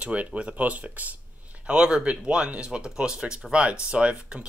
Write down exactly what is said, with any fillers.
to it with a postfix. However, bit one is what the postfix provides, so I've completely